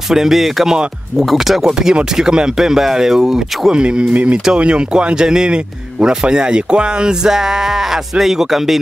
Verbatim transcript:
Niambie kama ukitaka kuwapiga matukio kama ya Mpemba yale, uchukue mitonyo mkwanja nini, unafanyaje? Kwanza Aslay yuko kambini.